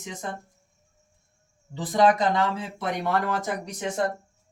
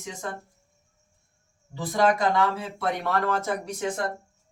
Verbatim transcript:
विशेषण, दूसरा का नाम है परिमाणवाचक विशेषण।